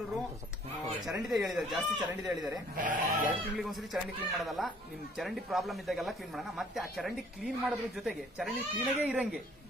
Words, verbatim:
ಚರಂಡಿದೆ ಹೇಳಿದ್ದಾರೆ, ಜಾಸ್ತಿ ಚರಂಡಿದೆ ಹೇಳಿದ್ದಾರೆ. ಎರಡು ತಿಂಗಳಿಗೆ ಒಂದ್ಸರಿ ಚರಂಡಿ ಕ್ಲೀನ್ ಮಾಡೋದಲ್ಲ, ನಿಮ್ ಚರಂಡಿ ಪ್ರಾಬ್ಲಮ್ ಇದ್ದಾಗೆಲ್ಲ ಕ್ಲೀನ್ ಮಾಡೋಣ. ಮತ್ತೆ ಆ ಚರಂಡಿ ಕ್ಲೀನ್ ಮಾಡೋದ್ರ ಜೊತೆಗೆ ಚರಂಡಿ ಕ್ಲೀನಾಗೇ ಇರಂಗೆ